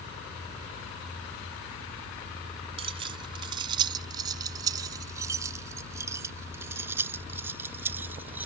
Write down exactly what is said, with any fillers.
(no speech)